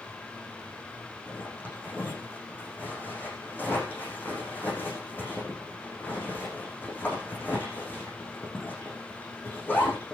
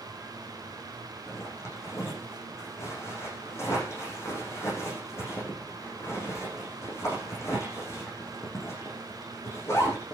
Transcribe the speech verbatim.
(no speech)